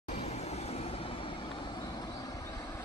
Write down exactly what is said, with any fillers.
(no speech)